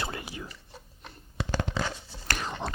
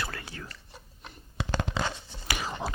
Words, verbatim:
sur les lieux. En